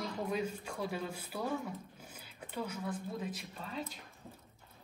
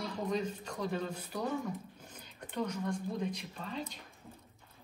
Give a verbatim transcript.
Ви відходили в сторону. Хто ж вас буде чіпати?